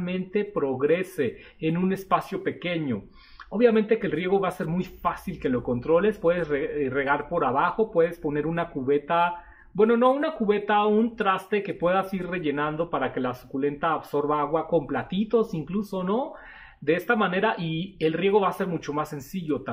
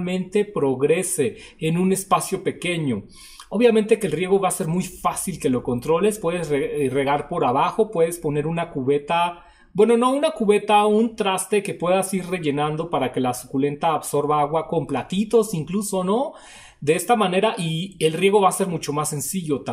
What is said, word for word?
mente progrese en un espacio pequeño. Obviamente que el riego va a ser muy fácil que lo controles. Puedes regar por abajo, puedes poner una cubeta, bueno, no una cubeta, un traste que puedas ir rellenando para que la suculenta absorba agua con platitos incluso, ¿no? De esta manera, y el riego va a ser mucho más sencillo también.